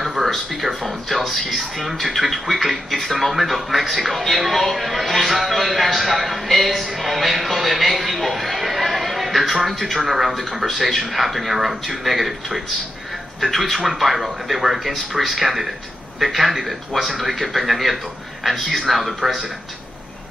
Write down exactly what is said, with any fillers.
Whenever a speakerphone tells his team to tweet quickly, it's the moment of Mexico. They're trying to turn around the conversation happening around two negative tweets. The tweets went viral and they were against Pri's candidate. The candidate was Enrique Peña Nieto, and he's now the president.